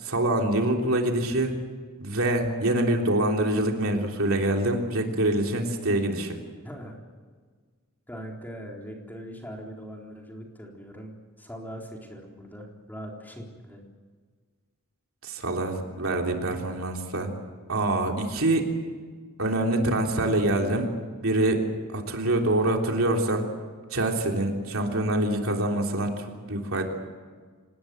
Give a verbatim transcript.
Salah'ın Liverpool'a gidişi ve yine bir dolandırıcılık mevzusuyla geldim. Jack Grealish'in City'ye gidişi. Kanka Jack Grealish harbi dolandırıcılıktır diyorum. Salah'ı seçiyorum burada rahat bir şekilde. Salah verdiği performansla. Aa, iki önemli transferle geldim. Biri hatırlıyor, doğru hatırlıyorsam Chelsea'nin Şampiyonlar Ligi kazanmasına çok büyük fayda